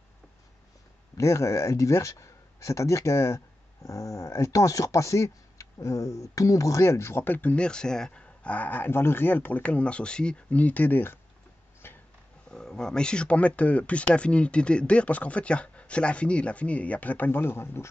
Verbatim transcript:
L'air, elle diverge, c'est-à-dire qu'elle euh, tend à surpasser euh, tout nombre réel. Je vous rappelle qu'une aire, c'est euh, une valeur réelle pour laquelle on associe une unité d'air. Euh, voilà. Mais ici, je ne vais pas mettre euh, plus l'infini unité d'air parce qu'en fait, c'est l'infini. L'infini, il n'y a pas une valeur. Hein. Donc,